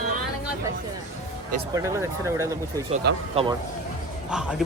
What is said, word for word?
S പെണ്ണുങ്ങളെ section എവിടെ നമുക്ക് ചോദിച്ചു നോക്കാം. കമോൺ. ആ അടി